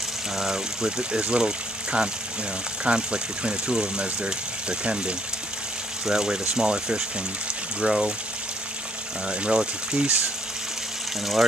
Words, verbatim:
uh, with as little con you know, conflict between the two of them as there, there can be. So that way the smaller fish can grow uh, in relative peace, and the larger